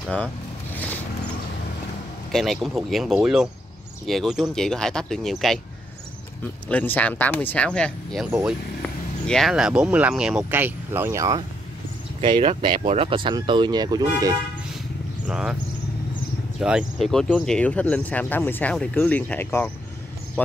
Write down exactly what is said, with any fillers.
Đó. Cây này cũng thuộc dạng bụi luôn. Về cô chú anh chị có thể tách được nhiều cây. Linh Sam tám mươi sáu ha, dạng bụi. Giá là bốn mươi lăm ngàn một cây, loại nhỏ. Cây rất đẹp và rất là xanh tươi nha cô chú anh chị. Đó. Rồi thì cô chú anh chị yêu thích Linh Sam tám mươi sáu thì cứ liên hệ con